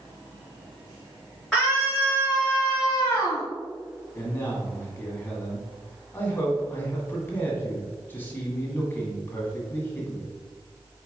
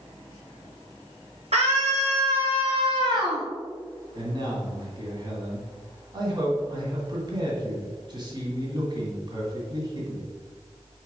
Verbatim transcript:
And now, my dear Helen, I hope I have prepared you to see me looking perfectly hidden.